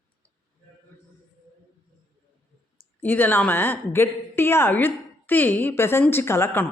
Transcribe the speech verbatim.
இதை நாம் கெட்டியாக அழுத்தி பிசைஞ்சு கலக்கணும்.